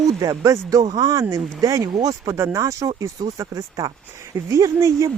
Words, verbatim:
буде бездоганним в день Господа нашого Ісуса Христа. Вірний є